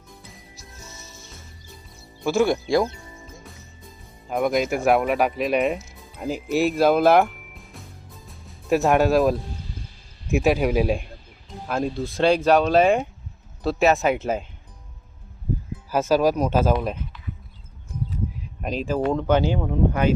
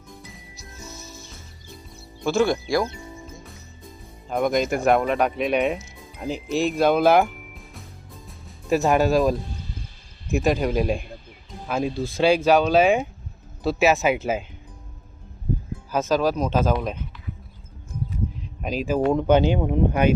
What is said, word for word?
उतरू का येऊ? हा बघा इथे जावला टाकलेला आहे आणि एक जावला ते झाडाजवळ तिथं ठेवलेलं आहे आणि दुसरा एक जावला आहे तो त्या साईडला आहे. हा सर्वात मोठा जावला आहे आणि इथं ओढ पाणी म्हणून हा